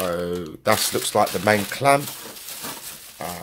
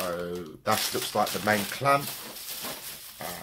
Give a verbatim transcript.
So that looks like the main clamp. Uh,